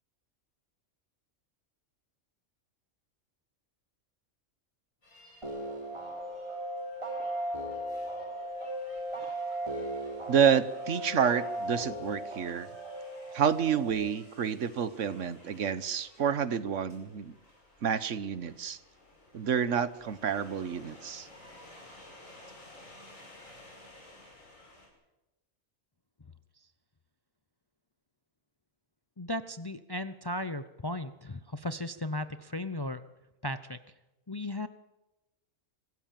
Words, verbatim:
The T chart doesn't work here. How do you weigh creative fulfillment against four hundred one matching units? They're not comparable units. That's the entire point of a systematic framework, Patrick. We have